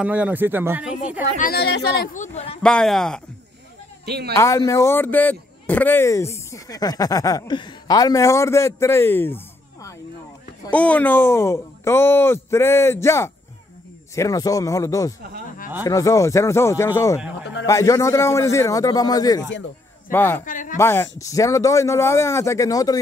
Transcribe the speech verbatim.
No, ya no existen, va. Ah, no existen. Ah, no, ya solo en fútbol. ¿eh? Vaya. Al mejor de tres. Al mejor de tres. Ay, no. Uno, dos, tres, ya. Cierren los ojos, mejor los dos. Ajá. Cierren los ojos, cierren los ojos, cierren los ojos. Va, yo nosotros le vamos a decir, nosotros vamos a decir. Va, vaya, cierren los dos y no lo hagan hasta que nosotros